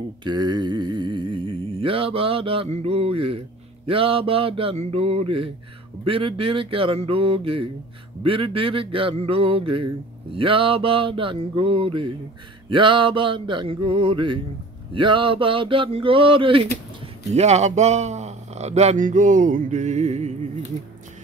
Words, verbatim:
Okay, yabadandoye, yabadandore, bidididi garandoge, bidididi gandoge, yabadangore, yabadangore, yabadangore, yabadangore.